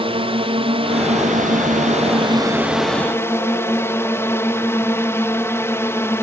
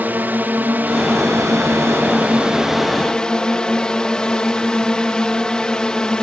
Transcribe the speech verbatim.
(no speech)